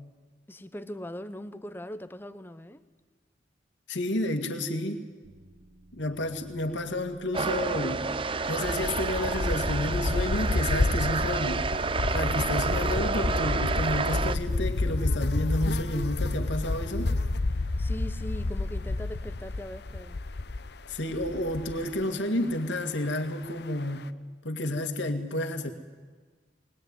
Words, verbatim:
Sí, perturbador, ¿no? Un poco raro. ¿Te ha pasado alguna vez? Sí, de hecho sí. Me ha, pas- me ha pasado incluso, no sé si has tenido la sensación en el sueño que sabes que eso es real. O sea, que estás soñando, pero tu, tu mente es consciente de que lo que estás viendo es un sueño. ¿Nunca te ha pasado eso? Sí, sí, como que intentas despertarte a veces. Sí, o, o tú ves que en un sueño intentas hacer algo como, porque sabes que ahí puedes hacer.